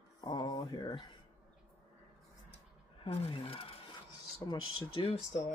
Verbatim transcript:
all here. Oh yeah, so much to do still.